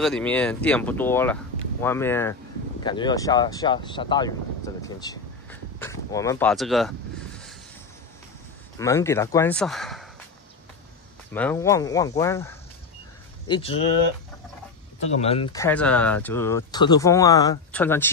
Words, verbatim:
这里面电不多了，外面感觉要下下下大雨了，这个天气。我们把这个门给它关上，门忘忘关了，一直这个门开着就透透风啊，串串气。